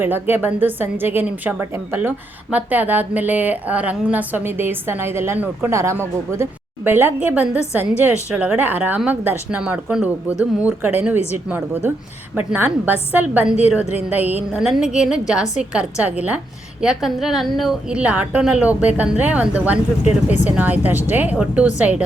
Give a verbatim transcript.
ಬೆಳಗ್ಗೆ ಬಂದು ಸಂಜೆಗೆ ನಿಮಿಷಾಂಬ ಟೆಂಪಲ್ಲು ಮತ್ತು ಅದಾದಮೇಲೆ ರಂಗನಾಥ ಸ್ವಾಮಿ ದೇವಸ್ಥಾನ ಇದೆಲ್ಲ ನೋಡ್ಕೊಂಡು ಆರಾಮಾಗಿ ಹೋಗ್ಬೋದು. ಬೆಳಗ್ಗೆ ಬಂದು ಸಂಜೆ ಅಷ್ಟರೊಳಗಡೆ ಆರಾಮಾಗಿ ದರ್ಶನ ಮಾಡ್ಕೊಂಡು ಹೋಗ್ಬೋದು, ಮೂರು ಕಡೆನೂ ವಿಸಿಟ್ ಮಾಡ್ಬೋದು. ಬಟ್ ನಾನು ಬಸ್ಸಲ್ಲಿ ಬಂದಿರೋದ್ರಿಂದ ಏನು ನನಗೇನು ಜಾಸ್ತಿ ಖರ್ಚಾಗಿಲ್ಲ. ಯಾಕಂದರೆ ನಾನು ಇಲ್ಲಿ ಆಟೋನಲ್ಲಿ ಹೋಗ್ಬೇಕಂದ್ರೆ ಒಂದು ಒನ್ ಫಿಫ್ಟಿ ರುಪೀಸ್ ಏನೋ ಆಯ್ತು ಅಷ್ಟೇ ಟೂ ಸೈಡ್